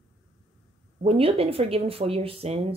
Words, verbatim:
When you've been forgiven for your sins,